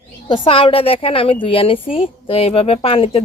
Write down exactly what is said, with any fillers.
তো চাউলটা দেখেন আমি ধুইয়া নিছি। তো এইভাবে পানিতে